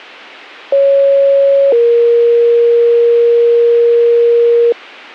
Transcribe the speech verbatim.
(no speech)